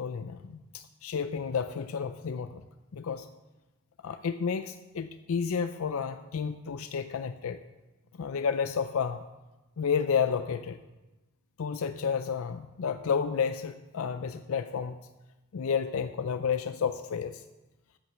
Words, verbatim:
role in uh, shaping the future of remote work because uh, it makes it easier for a team to stay connected uh, regardless of uh, where they are located. Tools such as uh, the cloud-based uh, basic platforms, real-time collaboration softwares,